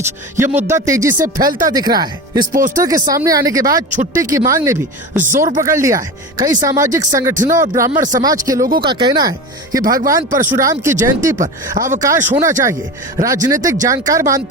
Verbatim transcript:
ये मुद्दा तेजी से फैलता दिख रहा है। इस पोस्टर के सामने आने के बाद छुट्टी की मांग ने भी जोर पकड़ लिया है। कई सामाजिक संगठनों और ब्राह्मण समाज के लोगों का कहना है कि भगवान परशुराम की जयंती पर अवकाश होना चाहिए। राजनीतिक जानकार मानते